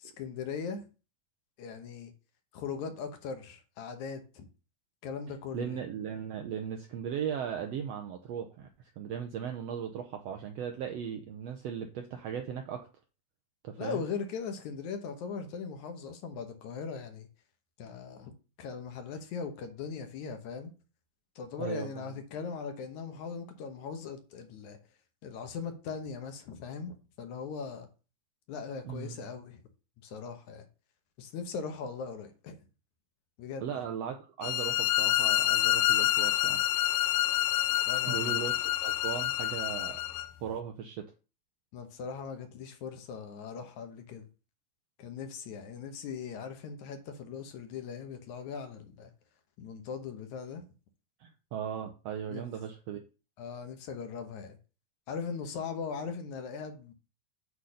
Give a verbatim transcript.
اسكندرية يعني خروجات اكتر، قعدات، الكلام ده كله لان يعني. لان لان اسكندريه قديمه عن مطروح، يعني اسكندريه من زمان والناس بتروحها، فعشان كده تلاقي الناس اللي بتفتح حاجات هناك اكتر. انت لا فاهم؟ وغير كده اسكندرية تعتبر تاني محافظة اصلا بعد القاهرة يعني، ك كالمحلات فيها وكالدنيا فيها، فاهم؟ تعتبر ايوه يعني لو فاهم. هتتكلم على كأنها محافظة ممكن تبقى المحافظة ال- العاصمة التانية مثلا، فاهم؟ فاللي هو لا هي كويسة مم. قوي بصراحة يعني. بس نفسي اروحها والله قريب بجد لا، يعني. اللي عايز عايز اروحه بصراحه، عايز اروح الاقصر واسوان. وانا بيقولوا والله الاقصر واسوان حاجه خرافه في الشتاء. انا بصراحة ما جاتليش فرصة اروحها قبل كده. كان نفسي يعني، نفسي عارف انت حتة في الأقصر دي اللي هي بيطلعوا بيها على ال- المنطاد والبتاع ده. اه ايوه، جامده نفسي فشخ دي. اه نفسي اجربها يعني. عارف انه صعبة وعارف ان الاقيها